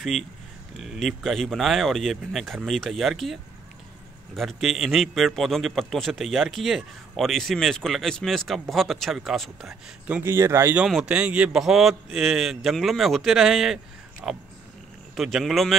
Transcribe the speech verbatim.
Leaf का ही बना है और ये मैंने घर में ही तैयार की है, घर के इन्हीं पेड़ पौधों के पत्तों से तैयार की है और इसी में इसको लगा। इसमें इसका बहुत अच्छा विकास होता है क्योंकि ये राइजोम होते हैं, ये बहुत जंगलों में होते रहे हैं। अब तो जंगलों में